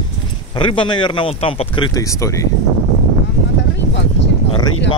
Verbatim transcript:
Рыба, наверное, вон там под крытой историей. Нам надо рыба. Рыба.